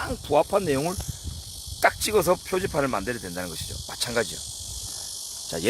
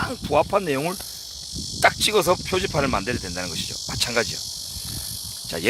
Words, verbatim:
부합한 내용을 딱 찍어서 표지판을 만들어야 된다는 것이죠. 마찬가지요. 자,